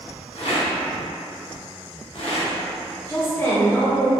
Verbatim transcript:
Just then,